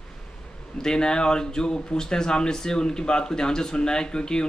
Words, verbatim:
देना है और जो पूछते हैं सामने से उनकी बात को ध्यान से सुनना है, क्योंकि